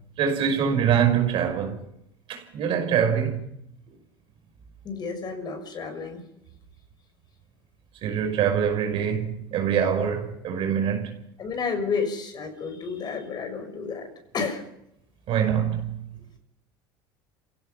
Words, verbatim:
Let's switch from Iran to travel. You like traveling? Yes, I love traveling. So you do travel every day, every hour, every minute. I mean, I wish I could do that, but I don't do that. Why not?